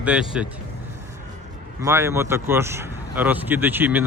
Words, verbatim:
десять. Маємо також розкидачі мінералів.